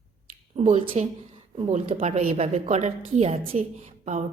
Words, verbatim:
বলছে বলতে পারো এভাবে করার কি আছে, পাউডার